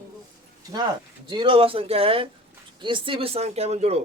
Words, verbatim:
ठीक है, जीरो वह संख्या है किसी भी संख्या में जोड़ो